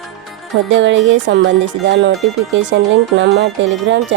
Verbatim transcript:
ಹುದ್ದೆಗಳಿಗೆ ಸಂಬಂಧಿಸಿದ notification link ನಮ್ಮ ಟೆಲಿಗ್ರಾಮ್